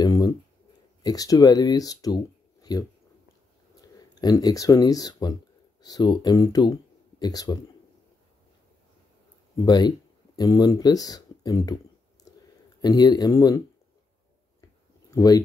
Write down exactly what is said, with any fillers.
m one, x two value is two here, and x one is one. So m two x one by m one plus m two, and here m one y